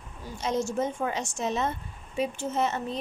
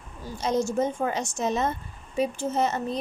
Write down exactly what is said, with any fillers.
Eligible for Estella. पिप जो है अमीर